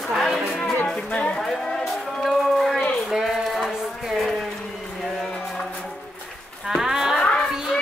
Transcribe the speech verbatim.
Lord bless Kenya.